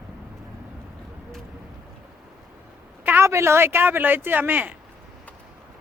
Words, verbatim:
ก้าวไปเลยก้าวไปเลยเจือแม่